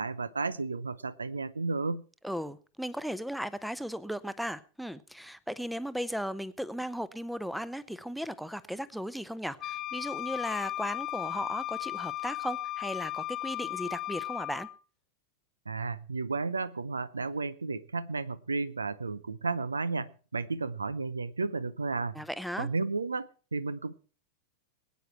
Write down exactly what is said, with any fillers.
Lại và tái sử dụng hộp sạch tại nhà cũng được. Ừ, mình có thể giữ lại và tái sử dụng được mà ta. Ừm. Vậy thì nếu mà bây giờ mình tự mang hộp đi mua đồ ăn á, thì không biết là có gặp cái rắc rối gì không nhở? Ví dụ như là quán của họ có chịu hợp tác không? Hay là có cái quy định gì đặc biệt không hả bạn? À, nhiều quán đó cũng hả, đã quen cái việc khách mang hộp riêng và thường cũng khá thoải mái nha. Bạn chỉ cần hỏi nhẹ nhàng trước là được thôi à. À vậy hả? Còn nếu muốn á, thì mình cũng